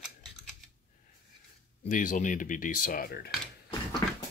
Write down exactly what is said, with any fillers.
These will need to be desoldered.